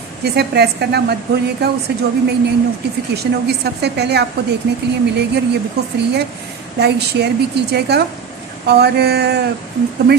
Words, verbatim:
जिसे प्रेस करना मत भूलिएगा। उससे जो भी नई नई नोटिफिकेशन होगी सबसे पहले आपको देखने के लिए मिलेगी और ये बिल्कुल फ्री है। लाइक शेयर भी कीजिएगा और कमेंट